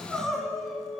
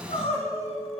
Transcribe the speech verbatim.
(no speech)